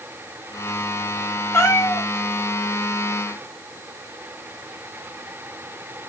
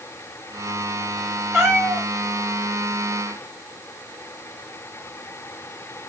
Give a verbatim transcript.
(no speech)